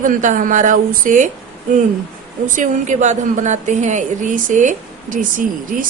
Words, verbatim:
बनता है हमारा ऊ से ऊन। ऊ से ऊन के बाद हम बनाते हैं री से ऋषि। री